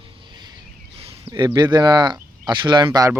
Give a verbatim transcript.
এই বেদেনা আসলে আমি পারবো